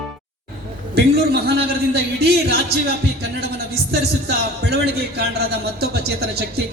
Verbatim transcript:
ಬೆಂಗಳೂರು ಮಹಾನಗರದಿಂದ ಇಡೀ ರಾಜ್ಯವ್ಯಾಪಿ ಕನ್ನಡವನ್ನು ವಿಸ್ತರಿಸುತ್ತಾ ಬೆಳವಣಿಗೆ ಕಾರಣರಾದ ಮತ್ತೊಬ್ಬ ಚೇತನ ಶಕ್ತಿ